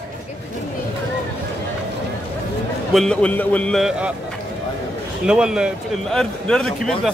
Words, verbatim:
وال وال وال اللي هو القرد الكبير ده